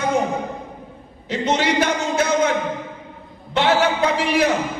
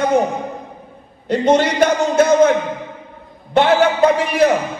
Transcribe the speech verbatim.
Imburita mong gawad, balang pamilya,